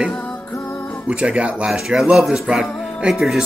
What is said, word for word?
which I got last year. I love this product. I think they're just